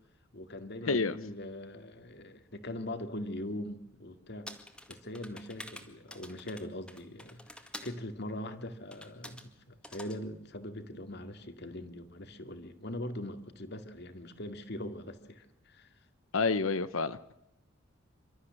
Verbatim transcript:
وكان دايما ايوه بننزل آه، نتكلم بعض كل يوم وبتاع. بس هي المشاكل او المشاغل قصدي كترت مرة واحدة ف فهي ده اللي سببت اللي هو ما عرفش يكلمني وما عرفش يقول لي، وانا برضو ما كنتش بسأل، يعني المشكلة مش فيه هو بس يعني. ايوه ايوه فعلا.